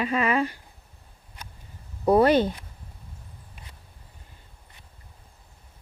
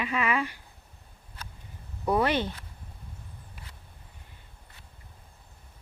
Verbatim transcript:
นะคะโอ้ย